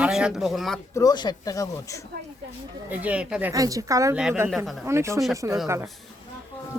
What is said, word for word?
আড়াই হাত বহর, মাত্র ষাট টাকা গজ। এই যে এটা দেখেন, এই যে কালারগুলো দেখেন, অনেক সুন্দর সুন্দর কালার।